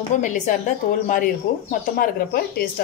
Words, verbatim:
ரொம்ப மெல்லிசா இருந்தா தோல் மாதிரி இருக்கும். மொத்தமா இருக்குறப்ப டேஸ்டா